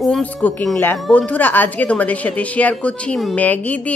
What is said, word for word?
Ohms cooking lab. বন্ধুরা, আজকে তোমাদের সাথে শেয়ার করছি ম্যাগি দিয়ে